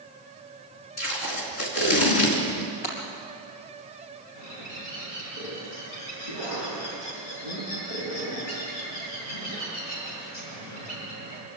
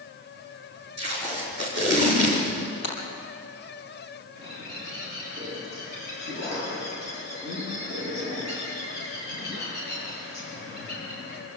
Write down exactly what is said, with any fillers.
(no speech)